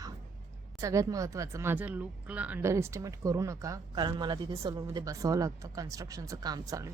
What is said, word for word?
सगळ्यात महत्त्वाचं, माझ्या लुकला अंडर एस्टिमेट करू नका, कारण मला तिथे सलूनमध्ये बसावं लागतं, कन्स्ट्रक्शनचं काम चालू आहे.